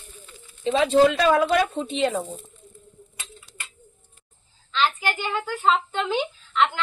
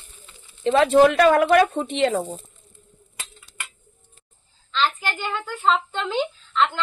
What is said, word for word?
এবার ঝোলটা ভালো করে ফুটিয়ে নেব। আজকে যেহেতু সপ্তমী, আপনার